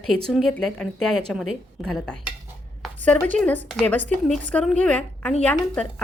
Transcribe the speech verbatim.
ठेचून घेतल्या आहेत आणि त्या याच्यामध्ये घालत आहे. सर्व जिन्नस व्यवस्थित मिक्स करून घेऊया आणि यानंतर